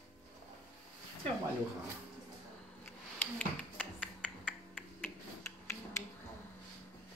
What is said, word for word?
Ja, Malocha.